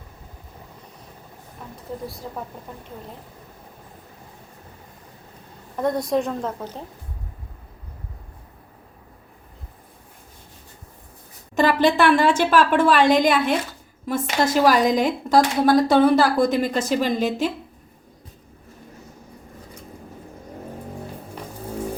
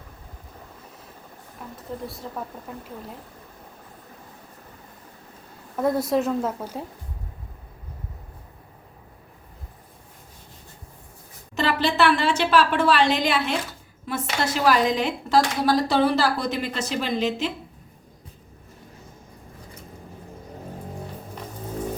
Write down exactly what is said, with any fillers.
आणि तिथं दुसरं पापड पण ठेवलं आहे. आता दुसरं रूम दाखवते. तर आपले तांदळाचे पापड वाळलेले आहेत, मस्त असे वाळलेले आहेत. आता तुम्हाला तळून दाखवते मी कसे बनले ते.